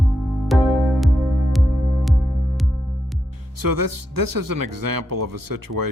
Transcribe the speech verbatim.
So this, this is an example of a situation